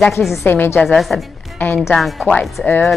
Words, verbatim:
Exactly the same age as us and uh, quite uh,